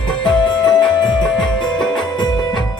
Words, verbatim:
(no speech)